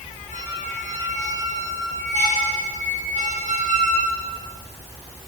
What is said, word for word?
(no speech)